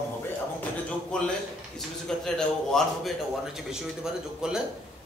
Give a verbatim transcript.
হবে এবং এটা যোগ করলে কিছু কিছু ক্ষেত্রে এটা ওয়ান হবে, এটা ওয়ানের চেয়ে বেশি হতে পারে, যোগ করলে